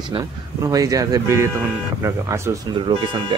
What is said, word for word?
কোনো ভাই যাতে বেরিয়ে তখন আপনার আসল সুন্দর লোকেশন